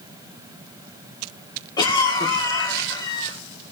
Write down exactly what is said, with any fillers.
(no speech)